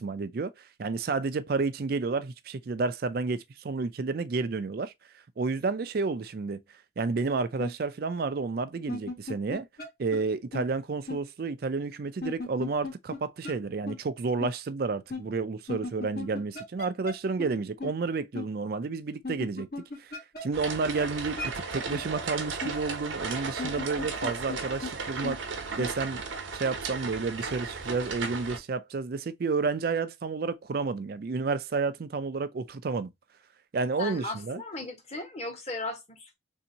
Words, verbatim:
ihmal ediyor. Yani sadece para için geliyorlar. Hiçbir şekilde derslerden geçmeyip sonra ülkelerine geri dönüyorlar. O yüzden de şey oldu şimdi. Yani benim arkadaşlar falan vardı. Onlar da gelecekti seneye. Ee, İtalyan konsolosluğu, İtalyan hükümeti direkt alımı artık kapattı şeyleri. Yani çok zorlaştırdılar artık buraya uluslararası öğrenci gelmesi için. Arkadaşlarım gelemeyecek. Onları bekliyordum normalde. Biz birlikte gelecektik. Şimdi onlar gelmeyince bir tık tek başıma kalmış gibi oldum. Onun dışında böyle fazla arkadaşlık kurmak desem, şey yapsam, böyle dışarı çıkacağız, eğleneceğiz, şey yapacağız desek bir öğrenci hayatı tam olarak kuramadım. Yani bir üniversite hayatını tam olarak oturtamadım. Yani onun Sen dışında Aslı'ya mı gittin yoksa Erasmus?